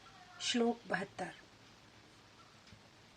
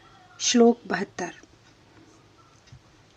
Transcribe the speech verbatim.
श्लोक बहत्तर।